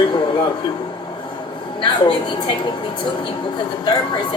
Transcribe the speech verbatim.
For a lot of people. Not so, really technically two people, because the third person